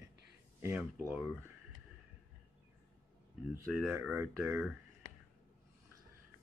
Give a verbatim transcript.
inflow. You can see that right there.